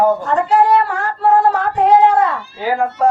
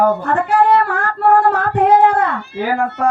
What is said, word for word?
ಅದಕ್ಕೆ ಮಹಾತ್ಮರೊಂದು ಮಾತು ಹೇಳ್ಯಾರ ಏನಂತ